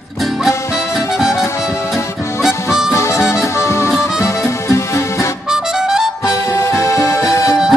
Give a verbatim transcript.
(no speech)